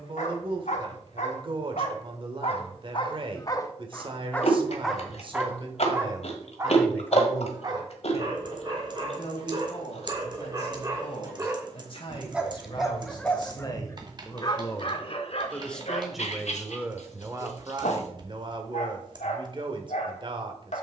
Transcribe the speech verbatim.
For the wolf pack having gorged upon the lamb their prey with siren smile and serpent guile, I make the wolf pack pay. In velvet hall, a fencing hall, a tigress roused to slay from a floor. But the stranger ways of earth know our pride, know our worth, and we go into the dark as